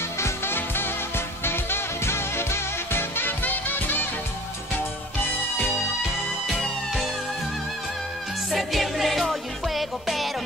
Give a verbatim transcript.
Septiembre. Soy un fuego, pero